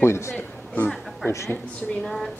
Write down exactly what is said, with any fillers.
ぽいですね。うん、美味しい。Serena